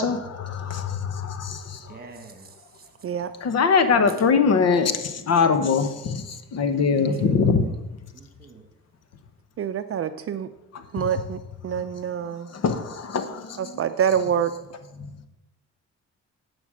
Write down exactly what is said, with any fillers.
Yeah. Cause I had got a three month Audible, like deal. Dude, I got a two month ninety-nine. I was like, that'll work.